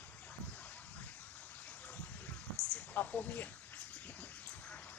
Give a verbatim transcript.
Up over here.